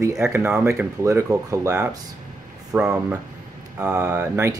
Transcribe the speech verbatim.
the economic and political collapse from uh, nineteen